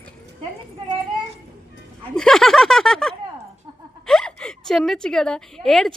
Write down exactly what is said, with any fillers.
చిన్నచ్చిగడ ఏడు